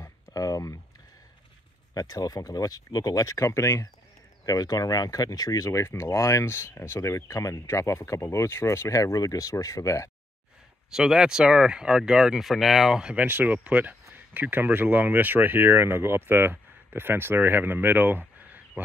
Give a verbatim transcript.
um, not telephone company, local electric company that was going around cutting trees away from the lines. And so they would come and drop off a couple of loads for us. We had a really good source for that. So that's our, our garden for now. Eventually we'll put cucumbers along this right here, and they'll go up the, the fence there we have in the middle.